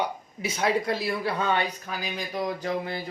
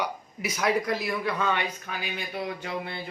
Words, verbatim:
decide कर लिए हो कि हाँ इस खाने में तो जौ में